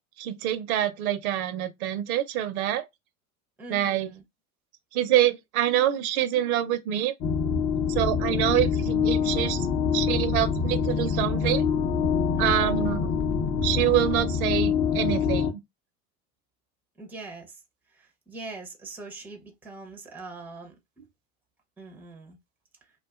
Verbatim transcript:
he take that like an advantage of that. Like Mm-hmm. he said, I know she's in love with me, so I know if he, if she's she helps me to do something, um, she will not say anything. Yes. Yes. So she becomes um mm,